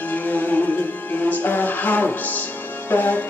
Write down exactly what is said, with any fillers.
Here is a house that